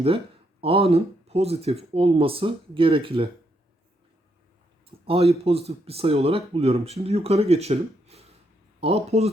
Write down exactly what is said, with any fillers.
de A'nın pozitif olması gerekli. A'yı pozitif bir sayı olarak buluyorum. Şimdi yukarı geçelim. A pozitif